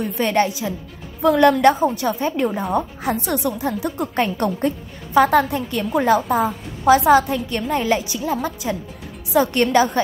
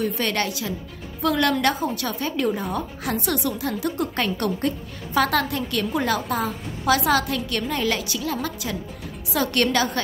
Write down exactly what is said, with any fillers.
về đại trận. Vương Lâm đã không cho phép điều đó, hắn sử dụng thần thức cực cảnh công kích, phá tan thanh kiếm của lão ta. Hóa ra thanh kiếm này lại chính là mắt trận. Giờ kiếm đã gãy